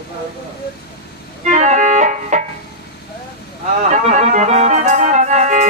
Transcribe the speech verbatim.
Ah,